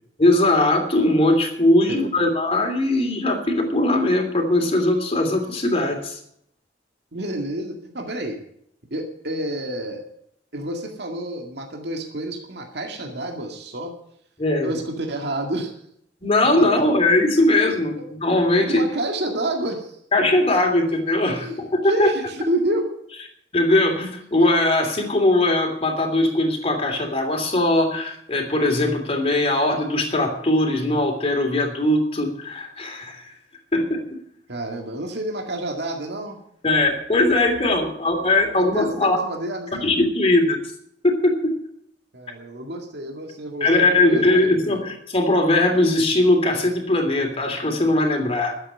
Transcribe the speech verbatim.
Exato, um monte fuge, vai lá e já fica por lá mesmo para conhecer as outras, as outras cidades. Beleza. Não, peraí. Eu- é, você falou matar dois coelhos com uma caixa d'água só? Eu É. escutei errado. Não, não, é isso mesmo. Uma Normalmente, caixa d'água? caixa d'água, entendeu? Que isso, meu? Entendeu? O, é, assim como é, matar dois coelhos com a caixa d'água só, é, por exemplo, também a ordem dos tratores não altera o viaduto. Caramba, eu não sei de uma cajadada, não. É, pois é, então, al- é, algumas Desenhos palavras modernos. substituídas. Caramba, eu gostei, eu gostei, eu vou usar É, depois. é, são, são provérbios estilo Cacete Planeta, acho que você não vai lembrar.